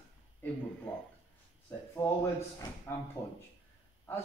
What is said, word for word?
inward block. Step forwards and punch.